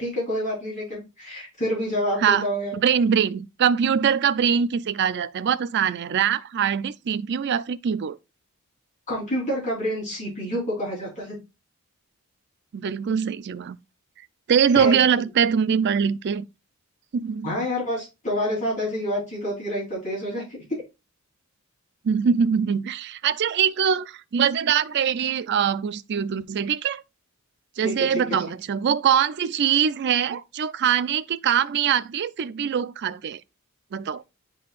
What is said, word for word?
ठीक है कोई बात नहीं, लेकिन फिर भी जवाब हाँ, देता हूँ यार। ब्रेन ब्रेन कंप्यूटर का ब्रेन किसे कहा जाता है? बहुत आसान है। रैम, हार्ड डिस्क, सीपीयू या फिर कीबोर्ड? कंप्यूटर का ब्रेन सीपीयू को कहा जाता है। बिल्कुल सही जवाब। तेज हो गया लगता है तुम भी पढ़ लिख के। हाँ यार, बस तुम्हारे साथ ऐसी बातचीत होती रही तो तेज हो जाएगी। अच्छा, एक मजेदार पहेली पूछती हूँ तुमसे, ठीक है? जैसे बताओ, अच्छा वो कौन सी चीज है जो खाने के काम नहीं आती है फिर भी लोग खाते हैं? बताओ।